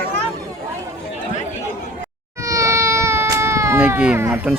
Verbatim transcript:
இன்னைக்கு மட்டன்